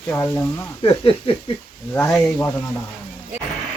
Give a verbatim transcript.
রাহে এই ঘটনাটা হয়।